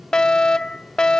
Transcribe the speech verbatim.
(no speech)